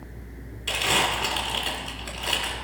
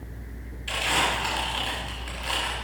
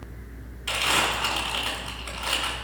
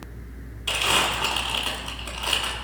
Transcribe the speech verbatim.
(no speech)